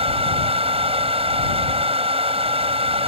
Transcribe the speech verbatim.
(no speech)